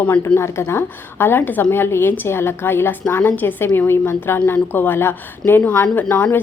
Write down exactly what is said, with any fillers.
అంటున్నారు కదా, అలాంటి సమయాల్లో ఏం చేయాలక్క, ఇలా స్నానం చేసే మేము ఈ మంత్రాలను అనుకోవాలా, నేను నాన్ నాన్ వెజ్